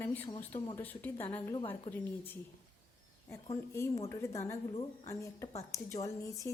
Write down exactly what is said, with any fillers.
আমি সমস্ত মটরশুঁটির দানাগুলো বার করে নিয়েছি। এখন এই মটরের দানাগুলো আমি একটা পাত্রে জল নিয়েছি,